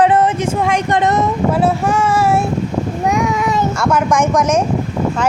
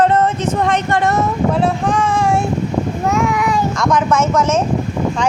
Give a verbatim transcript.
করো যিশু হাই করো, বলো হাই। আবার বাই বলে।